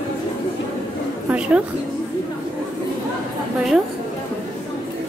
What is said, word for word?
Bonjour. Bonjour.